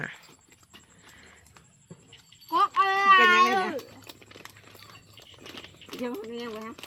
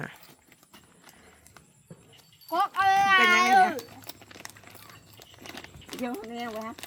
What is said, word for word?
ก็อะไรเป็นยังไงเนี่ยเดี๋ยวเนี่ย